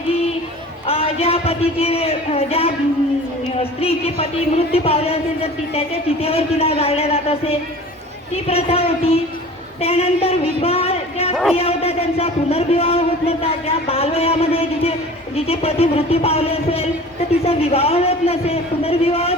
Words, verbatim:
ज्या पतीचे ज्या स्त्रीचे पती मृत्यू पावले असेल तर ती त्याच्या चितेवर तिला जाळल्या जात असेल, ती प्रथा होती. त्यानंतर विधवा ज्या स्त्रिया होत्या त्यांचा पुनर्विवाह होत नव्हता. ज्या बालवयामध्ये जिचे जिचे पती मृत्यू पावले असेल तर तिचा विवाह होत नसेल, पुनर्विवाह